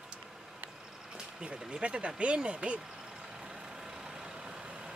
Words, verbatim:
Mi fratello, mi aspetta bene, bene.